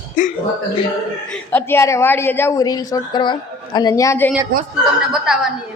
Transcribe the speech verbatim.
અત્યારે વાડીએ જવું રીલ શૂટ કરવા અને ત્યાં જઈને એક વસ્તુ તમને બતાવવાની